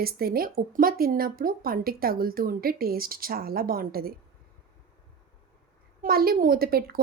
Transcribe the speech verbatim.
వేస్తేనే ఉప్మా తిన్నప్పుడు పంటికి తగులుతూ ఉంటే టేస్ట్ చాలా బాగుంటుంది. మళ్ళీ మూత పెట్టుకొని